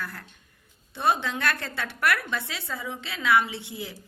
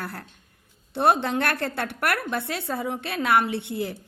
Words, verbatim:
है। तो गंगा के तट पर बसे शहरों के नाम लिखिए।